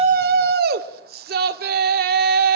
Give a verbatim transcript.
Selfie!